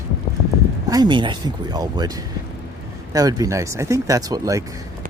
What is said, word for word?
I mean, I think we all would. That would be nice. I think that's what, like,